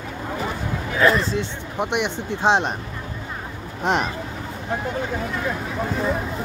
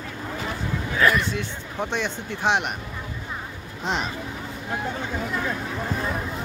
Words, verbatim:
Persis, foto ya suti thalan. Ah.